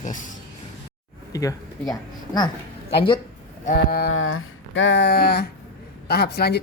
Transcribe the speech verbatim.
Tes. Tiga. Tiga. Nah, lanjut uh, ke tahap selanjutnya.